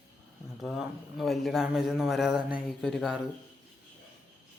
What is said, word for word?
അപ്പോൾ വലിയ ഡാമേജ് ഒന്നും വരാതെ തന്നെ ഈ ഒരു കാറ്